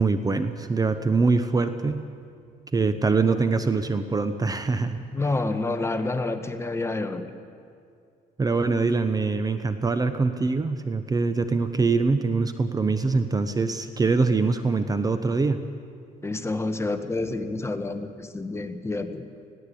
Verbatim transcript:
muy bueno, es un debate muy fuerte que tal vez no tenga solución pronta. No, no, la verdad no la tiene a día de hoy. Pero bueno, Dylan, me, me encantó hablar contigo, sino que ya tengo que irme, tengo unos compromisos, entonces si quieres lo seguimos comentando otro día. Listo, José, otra vez seguimos hablando, que estés bien, cuídate.